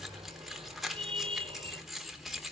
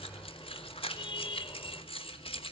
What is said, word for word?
(no speech)